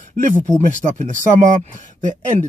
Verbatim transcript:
Liverpool messed up in the summer. They ended